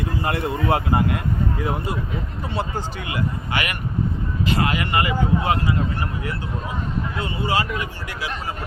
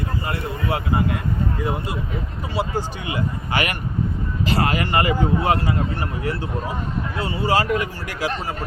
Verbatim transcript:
இதுக்கு முன்னாலே இதை உருவாக்குனாங்க. இதை வந்து ஒட்டுமொத்த ஸ்டீலில் அயன் அயன்னால எப்படி உருவாக்குனாங்க அப்படின்னு நம்ம வியந்து போகிறோம். இதை ஒரு நூறு ஆண்டுகளுக்கு முன்னாடியே கற்பனை